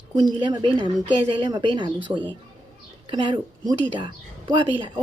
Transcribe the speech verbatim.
ကူညီလဲမပေးနိုင်ဘူးကဲဆဲလဲမပေးနိုင်ဘူးဆိုရင်ခင်ဗျားတို့မူတီတာပွားပေးလိုက်